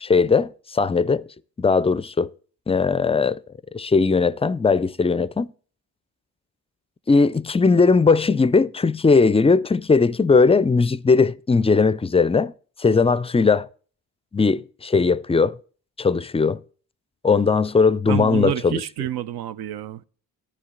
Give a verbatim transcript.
şeyde, sahnede daha doğrusu eee, şeyi yöneten, belgeseli yöneten. E, iki binlerin başı gibi Türkiye'ye geliyor. Türkiye'deki böyle müzikleri incelemek üzerine Sezen Aksu'yla bir şey yapıyor, çalışıyor. Ondan sonra Ben Duman'la bunları hiç çalışıyor. duymadım abi ya.